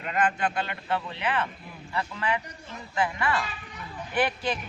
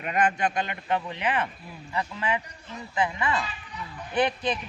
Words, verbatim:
राजा का लड़का बोलिया हक मैं कीमत है ना, एक एक